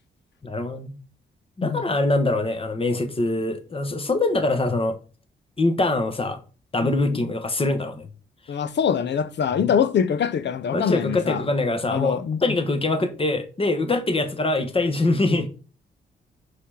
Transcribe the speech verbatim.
なるほどね。だからあれなんだろうね。あの、面接、そ、そんなんだからさ、その、インターンをさ、ダブルブッキングとかするんだろうね。まあそうだね。だってさ、インターン落ちてるか受かってるかなんてわかんない落ちてるか受かってるか分のにさ、かんないからさ、もあの、う、とにかく受けまくって、で、受かってるやつから行きたい順に